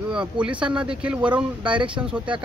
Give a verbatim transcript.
पोलिसांना देखील वरून डायरेक्शन्स होत्या.